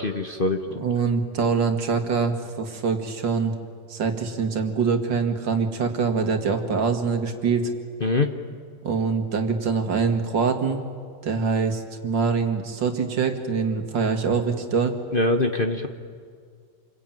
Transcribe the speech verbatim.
Okay, sorry, bitte. Und Daulan Chaka verfolge ich schon, seit ich seinen Bruder kenne, Granit Xhaka, weil der hat ja auch bei Arsenal gespielt. Mhm. Und dann gibt es da noch einen Kroaten, der heißt Marin Stoticek, den feiere ich auch richtig doll. Ja, den kenne ich auch.